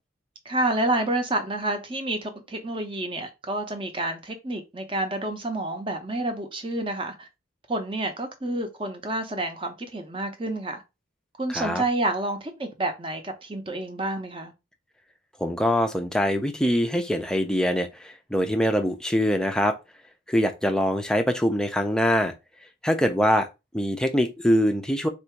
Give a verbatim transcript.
ค่ะหลายๆบริษัทนะคะที่มีเทคเทคโนโลยีเนี่ยก็จะมีการเทคนิคในการระดมสมองแบบไม่ระบุชื่อนะคะผลเนี่ยก็คือคนกล้าแสดงความคิดเห็นมากขึ้นค่ะคุณสนใจครับอยากลองเทคนิคแบบไหนกับทีมตัวเองบ้างไหมคะ ผมก็สนใจวิธีให้เขียนไอเดียเนี่ยโดยที่ไม่ระบุชื่อนะครับคืออยากจะลองใช้ประชุมในครั้งหน้าถ้าเกิดว่ามีเทคนิคอื่นที่ช่วย